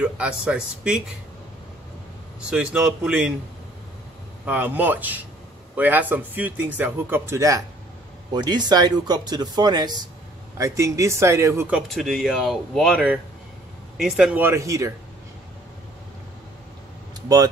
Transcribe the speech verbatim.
as I speak, so it's not pulling uh, much, but it has some few things that hook up to that. But this side hook up to the furnace. I think this side will hook up to the uh, water, instant water heater. But